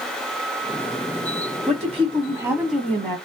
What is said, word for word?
What do people who haven't any of that